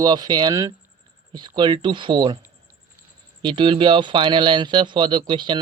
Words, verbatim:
of n is equal to four. It will be our final answer for the question